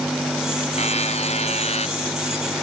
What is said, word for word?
(no speech)